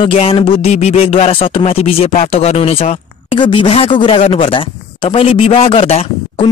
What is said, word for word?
ज्ञान बुद्धि विवेकद्वारा शत्रुमाथि विजय प्राप्त गर्नुहुनेछ। विवाहको कुरा गर्नुपर्दा तपाईले विवाह गर्दा कुन